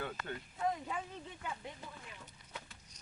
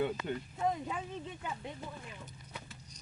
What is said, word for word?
Too. Hey, how do you get that big one now?